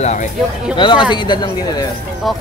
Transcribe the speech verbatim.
Lalaki. Yung, yung Pero kasing edad lang din nila yun. Okay.